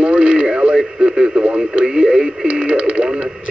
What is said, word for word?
Morning, Alex. This is one three eighty one.